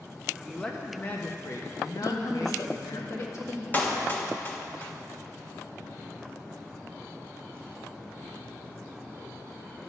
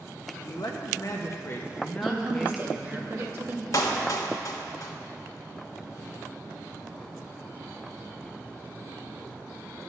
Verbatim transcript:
The elected magistrate is now permissible there.